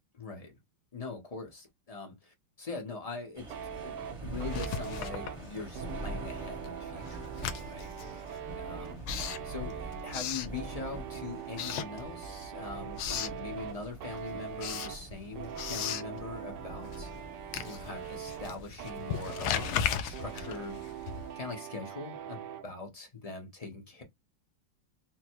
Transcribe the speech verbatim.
Right. No, of course. Um, so yeah, no, I it it really does sound like you're just planning ahead to the future, right? Um, so have you reached out to anyone else? Um, you know, maybe another family member, the same family member about, you know, kind of establishing more of a structured kind of like schedule about them taking care.